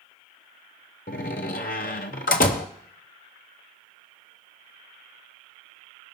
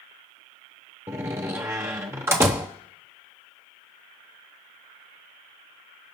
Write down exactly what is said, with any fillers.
(no speech)